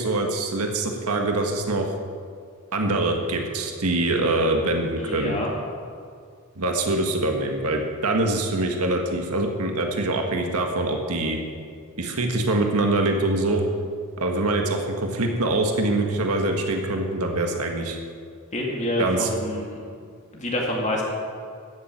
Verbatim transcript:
So als letzte Frage, dass es noch andere gibt, die äh, wenden können. Ja. Was würdest du dann nehmen? Weil dann ist es für mich relativ, also natürlich auch abhängig davon, ob die, wie friedlich man miteinander lebt und so. Aber wenn man jetzt auch von Konflikten ausgeht, die möglicherweise entstehen könnten, dann wäre es eigentlich Gehen wir ganz von, wieder von Weiß